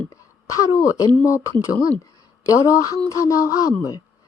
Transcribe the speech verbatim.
파로 엠머 품종은 여러 항산화 화합물,